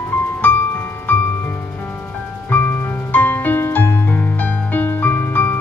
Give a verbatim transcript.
(no speech)